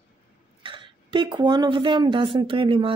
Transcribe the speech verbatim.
Pick one of them, doesn't really matter.